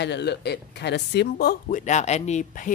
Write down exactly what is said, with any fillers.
kind of look it kind of simple without any paint.